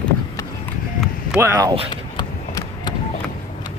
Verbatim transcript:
Wow.